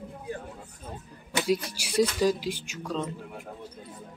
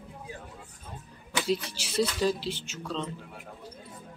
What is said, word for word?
Вот эти часы стоят тысячу крон.